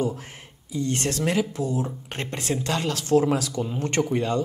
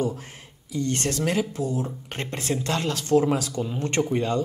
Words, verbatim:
y se esmere por representar las formas con mucho cuidado,